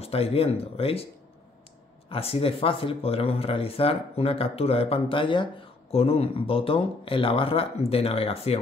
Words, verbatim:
estáis viendo, ¿veis? Así de fácil podremos realizar una captura de pantalla con un botón en la barra de navegación.